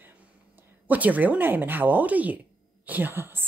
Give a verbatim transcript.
What's your real name and how old are you? He asked.